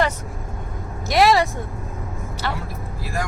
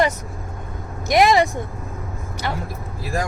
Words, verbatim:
Get us. Get us.